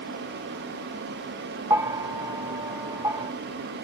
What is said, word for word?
(no speech)